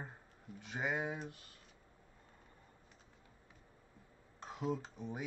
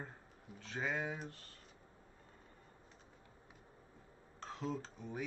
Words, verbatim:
Jazz, Cook, Lee.